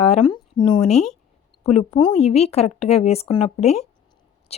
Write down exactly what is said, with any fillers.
కారం, నూనె, పులుపు ఇవి కరెక్ట్గా వేసుకున్నప్పుడే